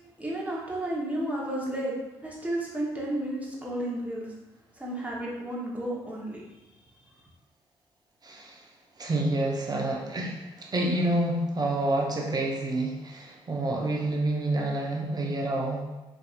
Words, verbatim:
Even after I knew I was late, I still spent ten minutes scrolling reels. Some habit won't go only. Yes, uh, hey, you know uh, what's crazy? Oh, we're living in an uh, era